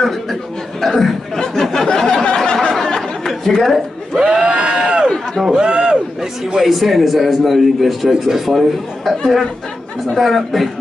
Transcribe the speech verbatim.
you get it? Cool. Basically what he's saying is that there's no English jokes that are funny.